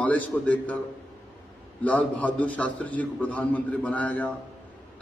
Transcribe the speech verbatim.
Knowledge को देखकर लाल बहादुर शास्त्री जी को प्रधानमंत्री बनाया गया।